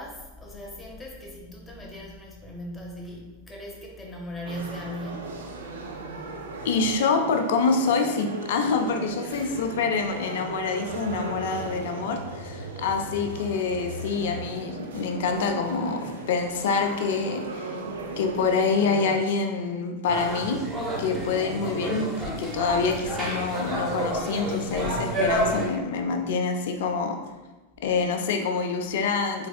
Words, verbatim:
O sea, ¿sientes que si tú te metieras en un experimento así, crees que te enamorarías de alguien? Y yo, por cómo soy, sí. Ah, porque yo soy súper enamoradiza, enamorada del amor. Así que sí, a mí me encanta como pensar que, que por ahí hay alguien para mí que puede ir muy bien y que todavía quizá no, no conocí, entonces esa esperanza me, me mantiene así como, eh, no sé, como ilusionada.